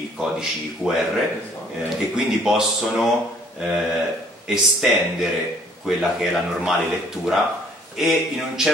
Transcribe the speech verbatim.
codici Q R, eh, che quindi possono eh, estendere quella che è la normale lettura e in un certo